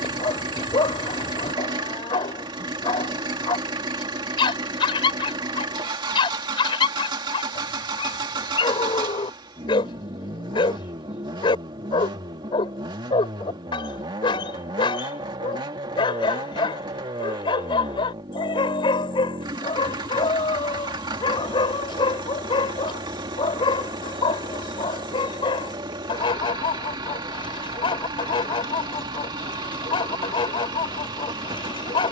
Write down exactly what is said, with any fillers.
(no speech)